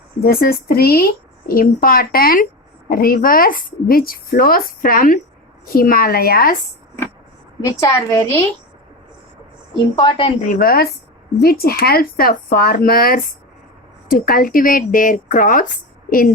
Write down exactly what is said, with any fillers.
This is three important rivers which flows from Himalayas, which are very important rivers which helps the farmers to cultivate their crops in